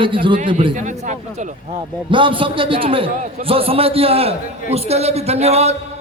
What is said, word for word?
की जरूरत नहीं पड़ेगी। मैं आप सबके बीच में जो समय दिया है उसके लिए भी धन्यवाद।